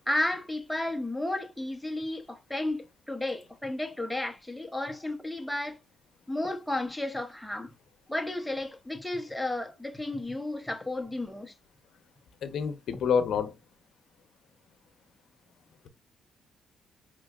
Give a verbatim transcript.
Are people more easily offend today offended today actually, or simply but more conscious of harm? What do you say, like which is uh, the thing you support the most? I think people are not